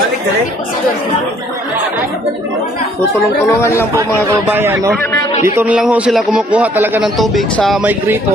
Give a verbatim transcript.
So tulong-tulungan lang po mga kababayan, no? Dito na lang ho sila kumukuha talaga ng tubig sa may gripo.